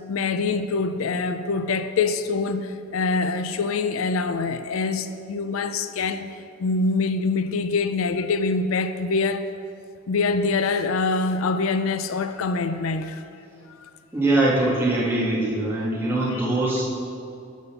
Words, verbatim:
marine pro- uh, protected zone, uh, showing allow as humans can mi- mitigate negative impact where where there are uh, awareness or commitment. Yeah, I totally agree with you. And you know, those